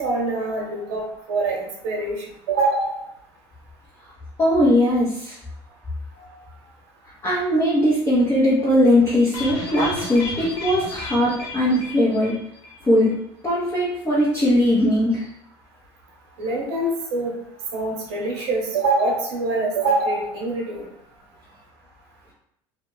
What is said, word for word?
on a lookout for an inspiration book. Oh, yes. I made this incredible lentil soup last week. It was hot and flavorful, perfect for a chilly evening. Lentil soup sounds delicious. What's your secret ingredient?